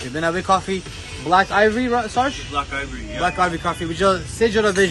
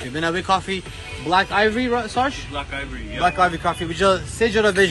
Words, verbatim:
Okay, بنابي coffee black ivory صح؟ black ivory yeah. black ivory coffee بجو سجل